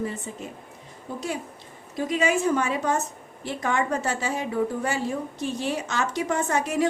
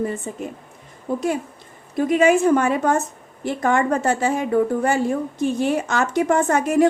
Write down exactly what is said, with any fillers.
मिल सके। ओके, क्योंकि गाइज हमारे पास ये कार्ड बताता है डो टू वैल्यू कि ये आपके पास आके इन्हें